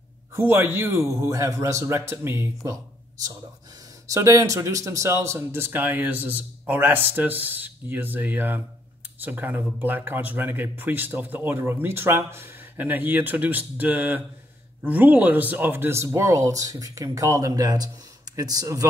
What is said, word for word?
Who are you who have resurrected me? Well, sort of. So they introduce themselves, and this guy is, is Orestes. He is a uh, some kind of a Black Arts renegade priest of the Order of Mitra. And then he introduced the rulers of this world, if you can call them that. It's